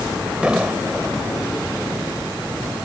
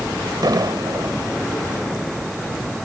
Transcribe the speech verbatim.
(no speech)